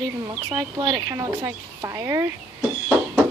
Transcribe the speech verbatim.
It even looks like blood. It kind of looks like fire.